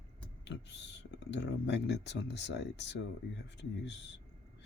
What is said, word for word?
Oops, there are magnets on the side, so you have to use